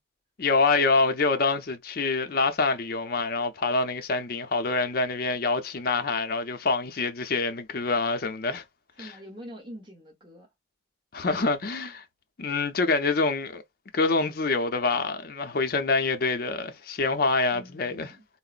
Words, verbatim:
有啊有啊，我记得我当时去拉萨旅游嘛，然后爬到那个山顶，好多人在那边摇旗呐喊，然后就放一些这些人的歌啊什么的。是吗？有没有那种应景的歌啊？嗯，就感觉这种歌颂自由的吧，什么回春丹乐队的《鲜花》呀之类的。